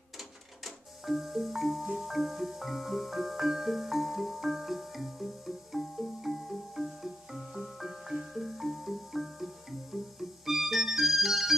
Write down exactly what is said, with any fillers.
(no speech)